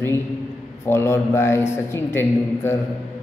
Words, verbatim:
followed by Sachin Tendulkar